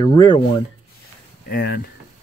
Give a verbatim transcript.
the rear one, and